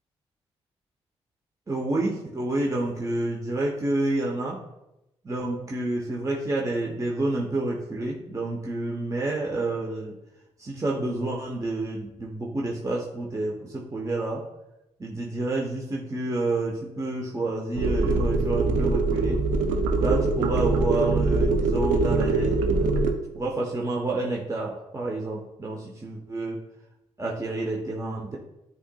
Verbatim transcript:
Oui, oui, donc euh, je dirais qu'il y en a. Donc euh, c'est vrai qu'il y a des, des zones un peu reculées. Donc, euh, mais euh, si tu as besoin de, de beaucoup d'espace pour, tes- pour ce projet-là, je te dirais juste que euh, tu peux choisir une région un peu reculée. Là, tu pourras avoir, euh, disons, dans les, tu pourras facilement avoir un hectare, par exemple. Donc, si tu veux acquérir les terrains en